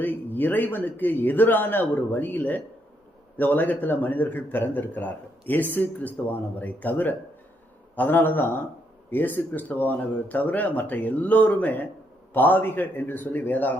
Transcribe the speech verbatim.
இறைவனுக்கு எதிரான ஒரு வழியில இந்த உலகத்துல மனிதர்கள் பிறந்திருக்கிறார்கள், இயேசு கிறிஸ்துவானவரை தவிர. அதனாலதான் இயேசு கிறிஸ்துவானவரை தவிர மற்ற எல்லோருமே பாவிகள் என்று சொல்லி வேதாகம்